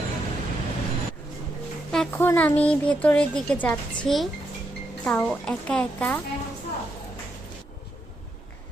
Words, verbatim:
এখন আমি ভেতরের দিকে যাচ্ছি, তাও একা একা।